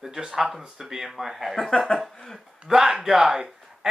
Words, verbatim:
that just happens to be in my house. That guy!